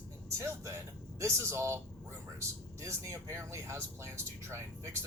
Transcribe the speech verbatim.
Until then, this is all rumors. Disney apparently has plans to try and fix their